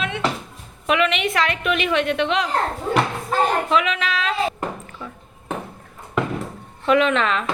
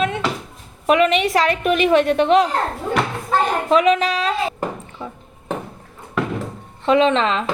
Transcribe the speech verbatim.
হলো নেই সাড়ে টলি হয়ে যেত গো, হলো না হলো না